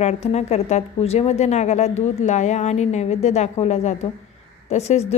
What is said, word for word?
प्रार्थना करतात. पूजेमध्ये नागाला दूध, लाया आणि नैवेद्य दाखवला जातो. तसेच